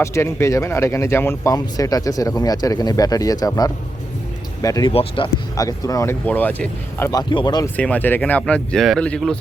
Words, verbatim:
Steering পেয়ে যাবেন। আর এখানে যেমন পাম্প সেট আছে সেরকমই আছে। আর এখানে ব্যাটারি আছে, আপনার ব্যাটারি বক্সটা আগের তুলনায় অনেক বড় আছে। আর বাকি ওভারঅল সেম আছে। আর এখানে আপনার যেগুলো